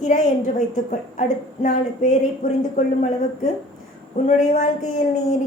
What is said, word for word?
இருக்கிறாய் என்று வைத்துக்கொள். அடுத்த நாலு பேரை புரிந்து கொள்ளும் அளவுக்கு உன்னுடைய வாழ்க்கையில் நீ